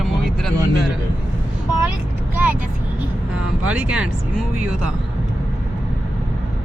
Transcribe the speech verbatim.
movie ਦਰੰਦਰ ਬਾਲੀ ਘੈਂਟ ਸੀ ਹਾਂ ਬਾਲੀ ਘੈਂਟ ਸੀ ਮੂਵੀ ਉਹ ਤਾਂ